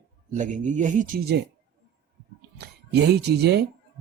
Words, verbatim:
लगेंगे। यही चीजें यही चीजें